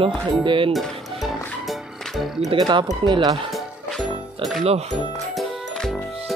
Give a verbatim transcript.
And then yung tagatapok nila tatlo.